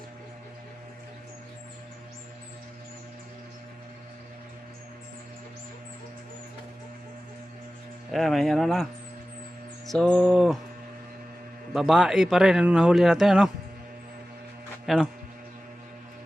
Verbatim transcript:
Ayan, may ano na. So babae pa rin ang nahuli natin, ano? Ayan o.